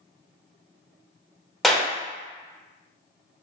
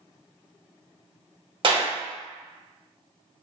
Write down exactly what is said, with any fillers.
(no speech)